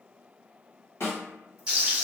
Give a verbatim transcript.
(no speech)